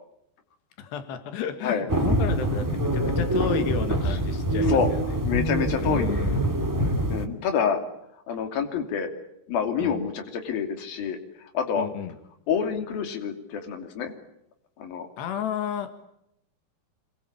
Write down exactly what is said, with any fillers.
はい。日本からだとだってめちゃくちゃ遠いような感じしちゃいますよね。そう。めちゃめちゃ遠いね。うん、ただ、あの、カンクンって、まあ、海もむちゃくちゃ綺麗ですし、あと、うんうん。オールインクルーシブってやつなんですね。あの、あ